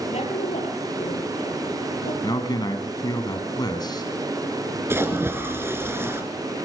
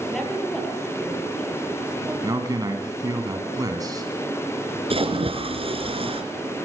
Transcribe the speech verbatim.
How can I feel that bliss?